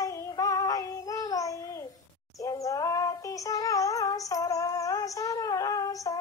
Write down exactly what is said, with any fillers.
बाई न बाई जगती सरळ सरळ सरळ सरळ.